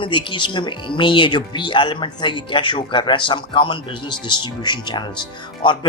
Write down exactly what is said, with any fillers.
देखिए इसमें में ये जो बी एलिमेंट था ये क्या शो कर रहा है, some common business distribution channels, और